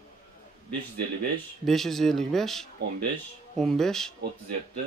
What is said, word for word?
besh yuz ellik besh besh yuz ellik besh o'n besh o'n besh o'ttiz yetti